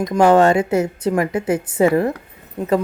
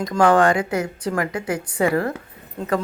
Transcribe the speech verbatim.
ఇంకా మా వారే తెచ్చిమంటే తెచ్చారు. ఇంకా